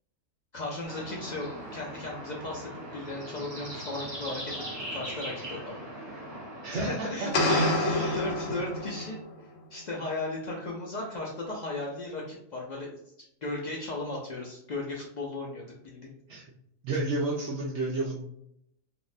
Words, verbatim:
Karşımızda kimse yok. Kendi kendimize pas yapıp birilerine çalınıyormuş falan gibi hareket ediyoruz. Karşıda rakip yok ama. dört dört kişi işte hayali takımımız var. Karşıda da hayali rakip var. Böyle gölgeye çalım atıyoruz. Gölge futbolu oynuyorduk bildiğin. Gölge Maxwell'ın gölge futbolu.